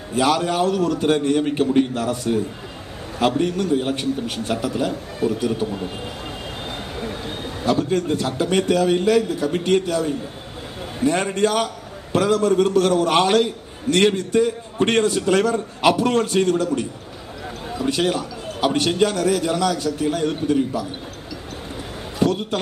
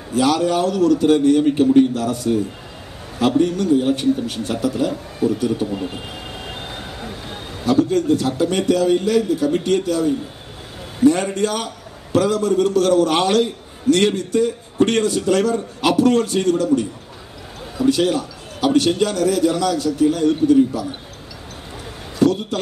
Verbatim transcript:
யாரையாவது ஒருத்தரை நியமிக்க முடியும் இந்த அரசு அப்படின்னு இந்த எலெக்ஷன் கமிஷன் சட்டத்தில் ஒரு திருத்தம் கொண்டு வந்திருக்காங்க. அதுக்கு இந்த சட்டமே தேவையில்லை, இந்த கமிட்டியே தேவையில்லை. நேரடியா பிரதமர் விரும்புகிற ஒரு ஆளை நியமித்து குடியரசுத் தலைவர் அப்ரூவல் செய்து விட முடியும். அப்படி செய்யலாம். அப்படி செஞ்சா நிறைய ஜனநாயக சக்தி எல்லாம் எதிர்ப்பு தெரிவிப்பாங்க. பொது